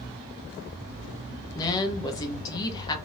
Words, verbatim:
Nan was indeed happy.